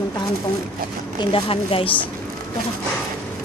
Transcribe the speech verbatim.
Puntahan pong tindahan guys. Tara.